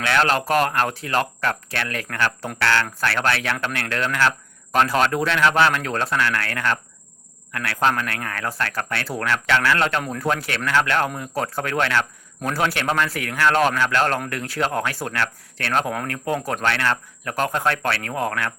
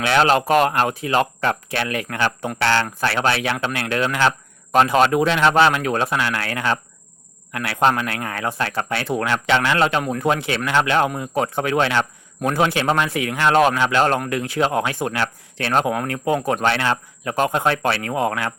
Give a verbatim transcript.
แล้วเราก็เอาที่ล็อกกับแกนเหล็กนะครับตรงกลางใส่เข้าไปยังตำแหน่งเดิมนะครับก่อนถอดดูด้วยนะครับว่ามันอยู่ลักษณะไหนนะครับอันไหนคว่ำอันไหนหงายเราใส่กลับไปให้ถูกนะครับจากนั้นเราจะหมุนทวนเข็มนะครับแล้วเอามือกดเข้าไปด้วยนะครับหมุนทวนเข็มประมาณ สี่ถึงห้า รอบนะครับแล้วลองดึงเชือกออกให้สุดนะครับเห็นว่าผมเอานิ้วโป้งกดไว้นะครับแล้วก็ค่อยๆปล่อยนิ้วออกนะครับ